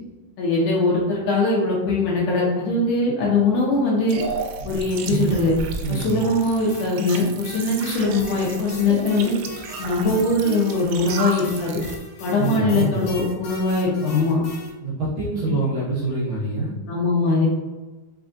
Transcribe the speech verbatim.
அது என்ன ஒருத்தருக்காக இவ்வளோ போய் மெனக்கட அது வந்து அந்த உணவும் வந்து ஒரு எப்படி சொல்றது? ஒரு சுலபமாவும் இருக்காதுங்க. ஒரு சின்னது சுலபமா இருக்கும். ஒரு சிலத்துல வந்து நம்ம ஊர் ஒரு உணவா இருக்காது. வடமாநிலத்தோட உணவா இருக்கும். ஆமா. இந்த பத்தின்னு சொல்லுவாங்கல்ல, அப்படி சொல்றீங்களா நீங்க? ஆமாமா. அதே